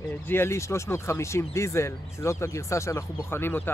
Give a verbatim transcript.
ג'י אל אי שלוש מאות וחמישים דיזל, שזאת הגרסה שאנחנו בוחנים אותה